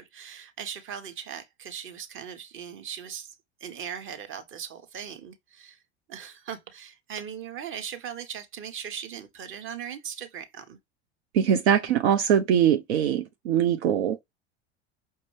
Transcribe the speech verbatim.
I should probably check 'cause she was kind of you know, she was an airhead about this whole thing. I mean, you're right, I should probably check to make sure she didn't put it on her Instagram. Because that can also be a legal